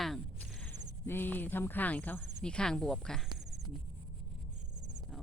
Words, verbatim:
ข้างนี่ทำข้างเขานี่ข้างบวบค่ะเอา